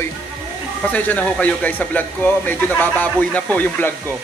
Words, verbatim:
Pasensya na ho kayo guys sa vlog ko. Medyo nabababoy na po yung vlog ko.